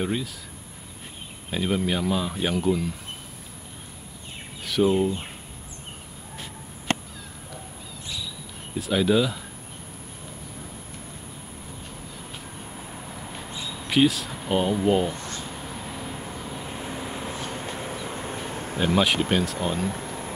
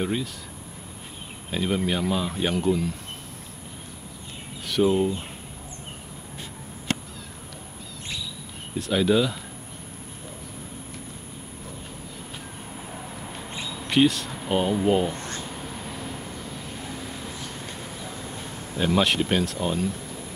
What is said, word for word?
and even Myanmar, Yangon. So it's either peace or war, and much depends on